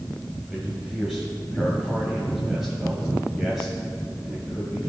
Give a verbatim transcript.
It appears pericardium is best felt as gas. It could be